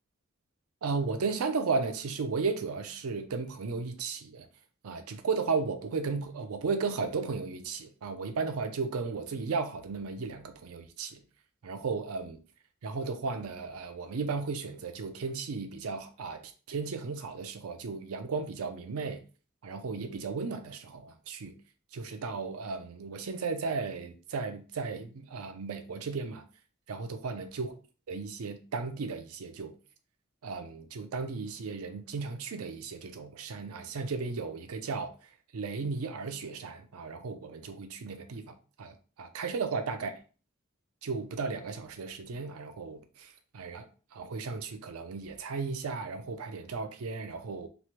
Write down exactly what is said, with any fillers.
呃，我登山的话呢，其实我也主要是跟朋友一起啊，只不过的话，我不会跟朋，呃我不会跟很多朋友一起啊，我一般的话就跟我自己要好的那么一两个朋友一起，然后嗯，然后的话呢，呃，我们一般会选择就天气比较啊，天天气很好的时候，就阳光比较明媚啊，然后也比较温暖的时候啊，去就是到嗯，我现在在在在啊美国这边嘛。然后的话呢，就的一些当地的一些就，嗯，就当地一些人经常去的一些这种山啊，像这边有一个叫雷尼尔雪山啊，然后我们就会去那个地方啊啊，开车的话大概就不到两个小时的时间啊，然后啊然啊会上去可能野餐一下，然后拍点照片，然后